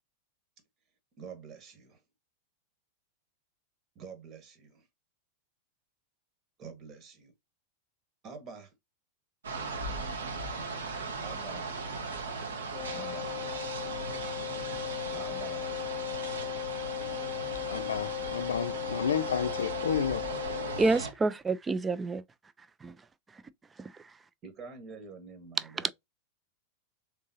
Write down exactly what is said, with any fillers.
God bless you. God bless you. God bless you. Abba. Abba. Yes, Prophet, please, I'm here. You can't hear your name, my brother.